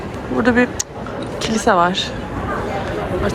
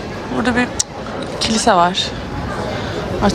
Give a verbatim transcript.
Burada bir kilise var.